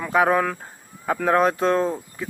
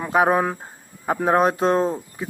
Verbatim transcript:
কারণ আপনারা হয়তো কিছু